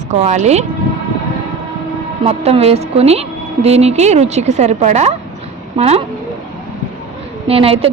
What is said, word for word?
వేసుకోవాలి. మొత్తం వేసుకుని దీనికి రుచికి సరిపడా మనం నేనైతే